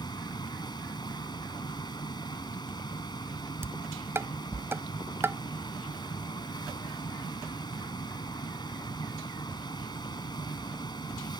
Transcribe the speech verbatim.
(no speech)